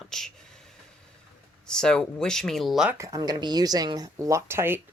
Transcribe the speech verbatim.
So wish me luck. I'm going to be using Loctite